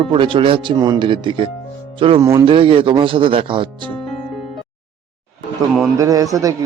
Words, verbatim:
পরে চলে যাচ্ছি মন্দিরের দিকে। চলো মন্দিরে গিয়ে তোমার সাথে দেখা হচ্ছে। তো মন্দিরে এসে দেখি